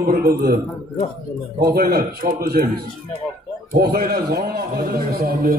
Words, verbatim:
bir qildi. To'xtanglar, chiqib qo'yamiz. To'xtanglar, zamon oxirida